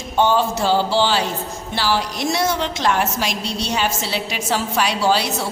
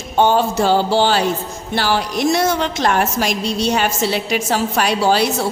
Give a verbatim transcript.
of the boys. Now in our class might be we have selected some five boys.